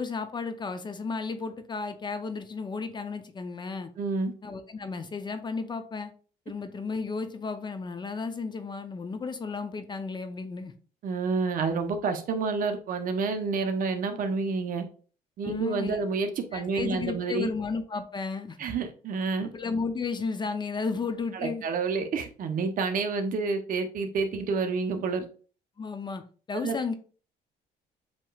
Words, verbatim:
சாப்பாடு இருக்கு அவசர அவசரமா அள்ளி போட்டு கா கேப் வந்துருச்சுன்னு ஓடிட்டாங்கன்னு வச்சுக்கோங்களேன், ம். நான் வந்து நான் மெசேஜ்லாம் பண்ணி பார்ப்பேன். திரும்ப திரும்ப யோசிச்சு பார்ப்பேன். நம்ம நல்லா தான் செஞ்சோமா? ஒண்ணு கூட சொல்லாம போயிட்டாங்களே! அப்படின்னு. அ அது ரொம்ப கஷ்டமாலாம் இருக்கும். அந்த மாரி நேரங்கள்ல என்ன பண்ணுவீங்க நீங்க? நீங்களும் ம். வந்து அத முயற்சி மெசேஜ் பண்ணுவீங்களா அந்த ரிப்ளை மாதிரி? வருமான்னு பார்ப்பேன். அ. அப்பலாம் மோட்டிவேஷனல் சாங் ஏதாவது அட போட்டுவிட்டு. கடவுளே! தன்னை தானே வந்து தேத்தி தேத்திக்கிட்டு வருவீங்க போல இருக்கு. ஆமா. லவ் அத சாங்